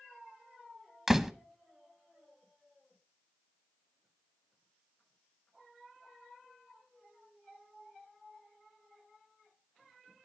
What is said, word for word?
(no speech)